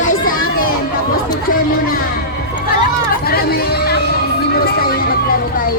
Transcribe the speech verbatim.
Ay sa akin, tapos picture muna. Para may nimros tayo maglaro tayo.